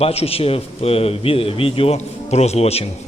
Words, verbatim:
Бачучи відео про злочин,